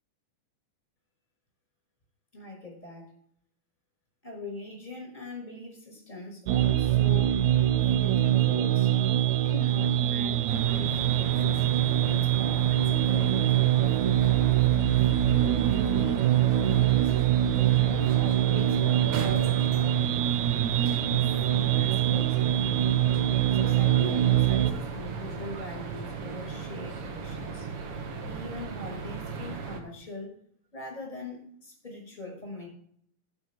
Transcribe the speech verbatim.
I get that. A religion and belief systems also need different roles. In North America, religion exists to protect humans from evil spirits, always prioritizing happiness as first. Society emphasizes individual values over shared missions. Even holidays feel commercial rather than spiritual for me.